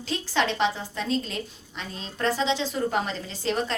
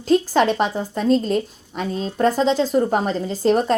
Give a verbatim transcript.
ठीक साडेपाच वाजता निघले आणि प्रसादाच्या स्वरूपामध्ये म्हणजे सेवकांनी